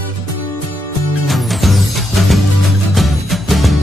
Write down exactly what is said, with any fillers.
(no speech)